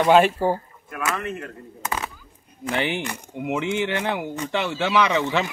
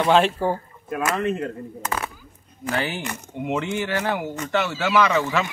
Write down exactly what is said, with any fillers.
Bike को चलाना नहीं करके नहीं, मोड़ ही नहीं रहे ना, उल्टा इधर मार रहा है उधर।